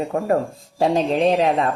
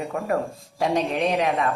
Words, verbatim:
ಕೊಂಡು ತನ್ನ ಗೆಳೆಯರಾದ